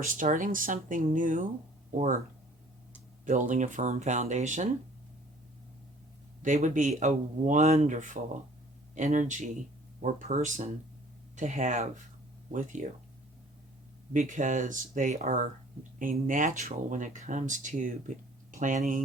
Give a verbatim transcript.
starting something new or building a firm foundation, they would be a wonderful energy or person to have with you, because they are a natural when it comes to planning